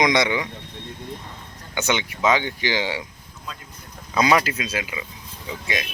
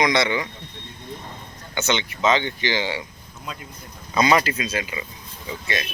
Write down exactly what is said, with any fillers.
ఉన్నారు. అసలు బాగా అమ్మా టిఫిన్ సెంటర్. ఓకే.